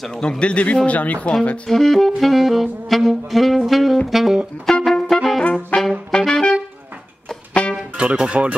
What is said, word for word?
Donc dès le début, il faut que j'ai un micro en fait. Tour de contrôle.